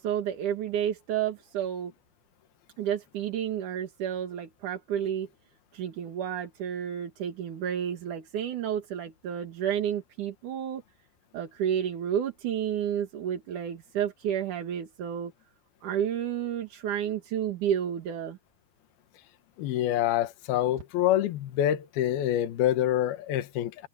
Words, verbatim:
so the everyday stuff. So just feeding ourselves like properly, drinking water, taking breaks, like saying no to like the draining people, uh, creating routines with like self care habits. So, are you trying to build? Uh, Yeah, so probably better, uh, better eating